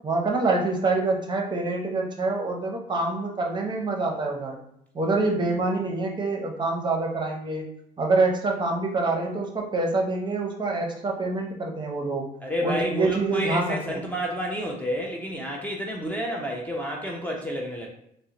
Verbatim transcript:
वहाँ का ना लाइफ स्टाइल भी अच्छा है, पे रेट भी अच्छा है, और देखो काम करने में भी मजा आता है उधर। उधर ये बेईमानी नहीं है कि काम ज्यादा कराएंगे, अगर एक्स्ट्रा काम भी करा रहे हैं तो उसका पैसा देंगे, उसका एक्स्ट्रा पेमेंट करते हैं वो लोग। अरे और भाई वो ये लोग चीजें कोई ध्यान ऐसे रखते संत हैं। महात्मा नहीं होते हैं, लेकिन यहाँ के इतने बुरे हैं ना भाई कि वहाँ के हमको अच्छे लगने लगे।